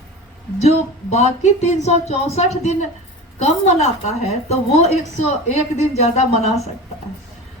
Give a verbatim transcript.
जो बाकी तीन सौ चौसठ दिन कम मनाता है तो वो एक सौ एक दिन ज्यादा मना सकता है।